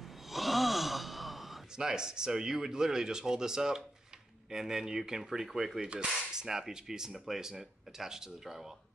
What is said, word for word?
It's nice. So you would literally just hold this up, and then you can pretty quickly just snap each piece into place and it attach it to the drywall.